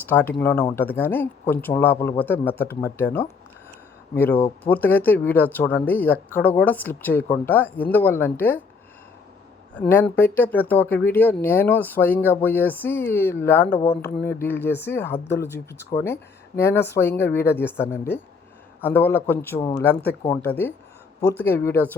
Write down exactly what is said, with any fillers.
స్టార్టింగ్లోనే ఉంటుంది, కానీ కొంచెం లోపలికి పోతే మెత్తటి మట్టాను. మీరు పూర్తిగా అయితే వీడియో చూడండి, ఎక్కడ కూడా స్లిప్ చేయకుండా. ఎందువల్లంటే నేను పెట్టే ప్రతి ఒక్క వీడియో నేను స్వయంగా పోయేసి ల్యాండ్ ఓనర్ని డీల్ చేసి హద్దులు చూపించుకొని నేనే స్వయంగా వీడియో తీస్తానండి. అందువల్ల కొంచెం లెంత్ ఎక్కువ ఉంటుంది. పూర్తిగా వీడియో